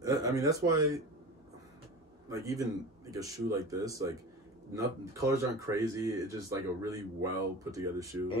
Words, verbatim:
I mean, that's why, like, even like a shoe like this, like, not colors aren't crazy. It's just like a really well put together shoe.